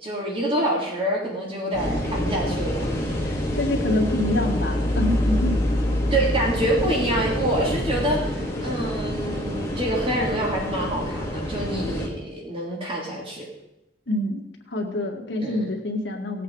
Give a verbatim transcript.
就是一个多小时，可能就有点看不下去了。但是可能不一样吧。对，感觉不一样。我是觉得，嗯，这个黑暗荣耀还是蛮好看的，就你能看下去。嗯，好的，感谢你的分享，那我们。